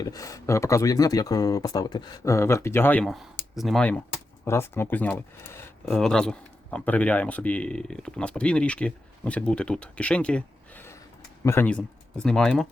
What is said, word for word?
Показую, як зняти, як поставити. Верх підтягаємо, знімаємо, раз, кнопку зняли. Одразу там перевіряємо собі, тут у нас подвійні ріжки, мусять бути тут кишеньки. Механізм знімаємо,